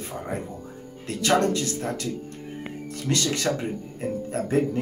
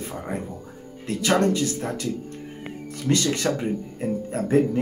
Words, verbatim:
arrival. The challenge is that Meshach, Shadrach, and Abednego